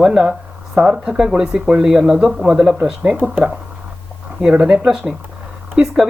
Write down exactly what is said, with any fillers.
ವನ್ನ ಸಾರ್ಥಕಗೊಳಿಸಿಕೊಳ್ಳಿ ಅನ್ನೋದು ಮೊದಲ ಪ್ರಶ್ನೆ ಉತ್ತರ. ಎರಡನೇ ಪ್ರಶ್ನೆ, ಇಸ್ ಕವಿ